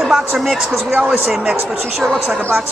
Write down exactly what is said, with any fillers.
The boxer mix, because we always say mix, but she sure looks like a boxer.